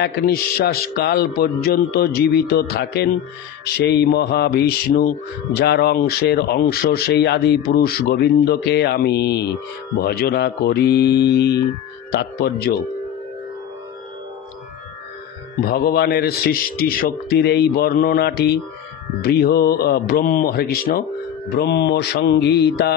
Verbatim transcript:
এক নিঃশ্বাস কাল পর্যন্ত জীবিত থাকেন সেই মহাবিষ্ণু, যার অংশের অংশ সেই আদি পুরুষ গোবিন্দকে আমি ভজনা করি। তাৎপর্য: ভগবানের সৃষ্টি শক্তির এই বর্ণনাটি বৃহ ব্রহ্ম হরে কৃষ্ণ ব্রহ্ম সংহিতা